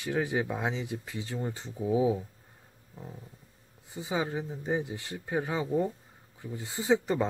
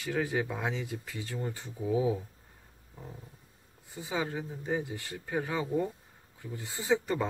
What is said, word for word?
실은 이제 많이 이제 비중을 두고 어, 수사를 했는데 이제 실패를 하고, 그리고 이제 수색도 많이